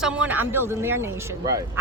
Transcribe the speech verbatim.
someone, I'm building their nation. Right.